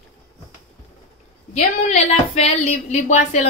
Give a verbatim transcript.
Gen moun le la fait li li boisse